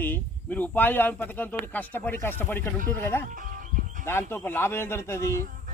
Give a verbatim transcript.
మీరు ఉపాధి హామీ పథకంతో కష్టపడి కష్టపడి ఇక్కడ ఉంటున్నారు కదా, దాంతో లాభం ఏం జరుగుతుంది?